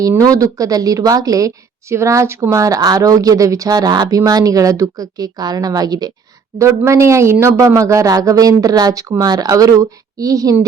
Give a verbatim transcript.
ಇನ್ನೂ ದುಃಖದಲ್ಲಿರುವಾಗಲೇ ಶಿವರಾಜ್ ಕುಮಾರ್ ಆರೋಗ್ಯದ ವಿಚಾರ ಅಭಿಮಾನಿಗಳ ದುಃಖಕ್ಕೆ ಕಾರಣವಾಗಿದೆ. ದೊಡ್ಡಮನೆಯ ಇನ್ನೊಬ್ಬ ಮಗ ರಾಘವೇಂದ್ರ ರಾಜ್ಕುಮಾರ್ ಅವರು ಈ ಹಿಂದೆ